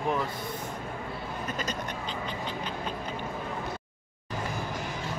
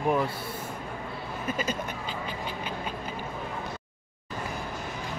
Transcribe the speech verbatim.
Bos.